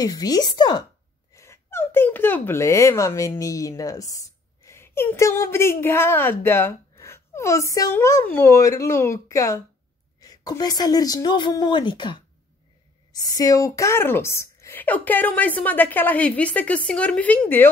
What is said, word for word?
Revista? Não tem problema, meninas. Então, obrigada. Você é um amor, Luca. Começa a ler de novo, Mônica. Seu Carlos, eu quero mais uma daquela revista que o senhor me vendeu.